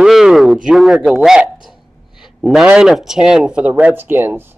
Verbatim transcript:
Drew Junior Gillette, nine of ten for the Redskins.